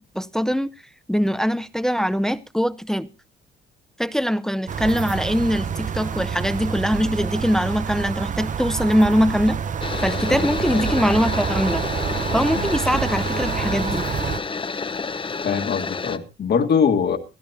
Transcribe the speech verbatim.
بصطدم بانه انا محتاجة معلومات جوه الكتاب. فاكر لما كنا بنتكلم على ان التيك توك والحاجات دي كلها مش بتديك المعلومة كاملة، انت محتاج توصل للمعلومة كاملة. فالكتاب ممكن يديك المعلومة كاملة، فهو ممكن يساعدك على فكرة في الحاجات دي. فاهم قصدك اه برضو.